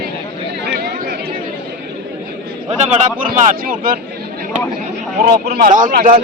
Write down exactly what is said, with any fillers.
Oi, sama dapur mas, sih urgen. Murah pun mas.